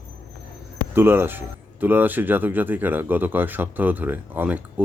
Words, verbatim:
তুলা রাশি তুলা রাশির জাতক জাতিকারা গত কয়েক সপ্তাহ ধরে অনেক